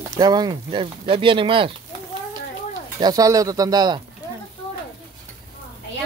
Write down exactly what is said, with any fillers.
Ya van, ya, ya vienen más. Ya sale otra tandada.